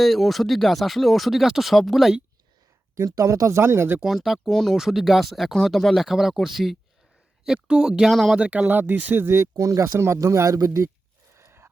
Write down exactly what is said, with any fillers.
এই ঔষধি গাছ, আসলে ঔষধি গাছ তো সবগুলাই, কিন্তু আমরা তা জানি না যে কোনটা কোন ঔষধি গাছ। এখন হয়তো আমরা লেখাপড়া করছি, একটু জ্ঞান আমাদেরকে আল্লাহ দিয়েছে যে কোন গাছের মাধ্যমে আয়ুর্বেদিক